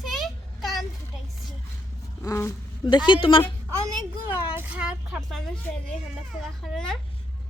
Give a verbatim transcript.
কান ফুটাইছি দেখি তোমার অনেকগুলো খারাপ খাপ মানুষ এখানে পোকা করে না